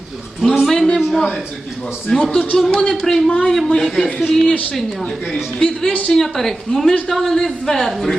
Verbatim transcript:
Ну ми не можемо. Ну то чому не приймаємо якесь рішення? Підвищення тарифів. Ну ми ж дали лист звернення.